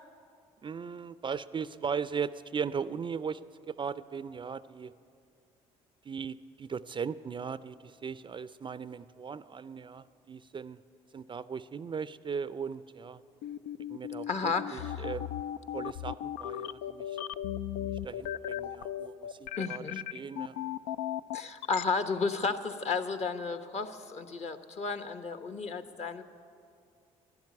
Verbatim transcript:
Hm, beispielsweise jetzt hier in der Uni, wo ich jetzt gerade bin, ja, die die die Dozenten, ja, die die sehe ich als meine Mentoren an, ja. Die sind sind da, wo ich hin möchte und ja, bringen mir da auch Aha. wirklich, ähm, tolle Sachen bei, ja, die mich die mich dahin bringen, ja, wo wo sie gerade Mhm. stehen, ja. Aha, du betrachtest also deine Profs und die Doktoren an der Uni als deine